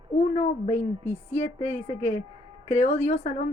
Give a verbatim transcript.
uno veintisiete dice que creó Dios al hombre